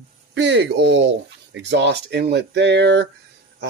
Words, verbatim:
big old exhaust inlet there.